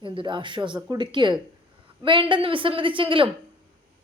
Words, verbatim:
എന്തൊരു ആശ്വാസം. കുടിക്ക്. വേണ്ടെന്ന് വിസമ്മതിച്ചെങ്കിലും